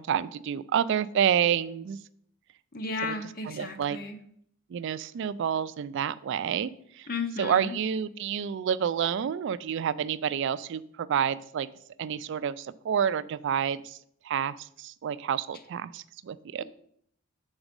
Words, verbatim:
time to do other things. So it Yeah, just kind of like, exactly. you know, snowballs in that way. So are Mhm. you do you live alone or do you have anybody else who provides like s- any sort of support or divides tasks like household tasks with you?